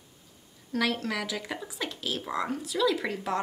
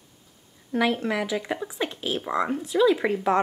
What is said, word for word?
Night Magic. That looks like Avon. It's a really pretty bottle.